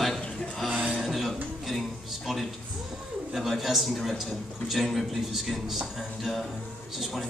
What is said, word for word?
I, I ended up getting spotted there by a casting director called Jane Ripley for Skins, and uh, just wanted